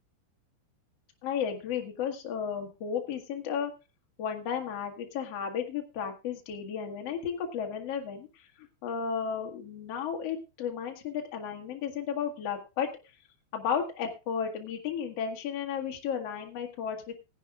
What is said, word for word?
I agree because uh, hope isn't a one time act, it's a habit we practice daily. And when I think of eleven eleven, uh, now it reminds me that alignment isn't about luck but about effort, meeting intention. And I wish to align my thoughts with